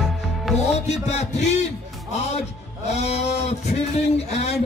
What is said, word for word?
बहुत ही बेहतरीन आज फील्डिंग एंड